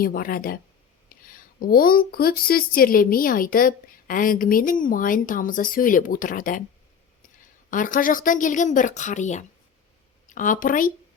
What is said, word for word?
барады. Ол көп сөз терлемей айтып, әңгіменің майын тамыза сөйлеп отырады. Арқа жақтан келген бір қария: «Апырай,